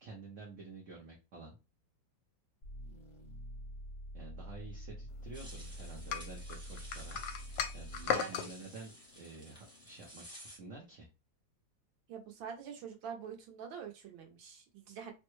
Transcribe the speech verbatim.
kendinden birini görmek falan. Yani daha iyi hissettiriyordur herhalde özellikle çocuklara. Yani neden e, şey yapmak istesinler ki? Ya bu sadece çocuklar boyutunda da ölçülmemiş. Yani